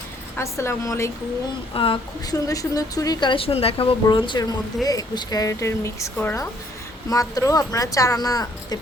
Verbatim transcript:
আসসালামু আলাইকুম। খুব সুন্দর সুন্দর চুড়ির কালেকশন দেখাবো ব্রোঞ্জের মধ্যে, একুশ ক্যারেটের মিক্স করা, মাত্র আপনারা চার আনাতে